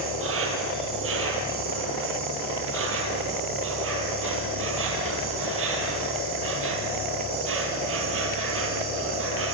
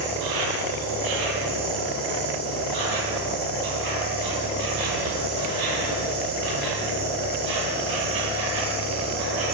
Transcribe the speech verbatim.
(no speech)